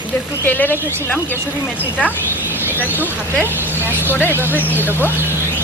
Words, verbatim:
একটু তেলে রেখেছিলাম কেশরি মেথিটা, এটা একটু হাতে ম্যাশ করে এভাবে দিয়ে দেবো।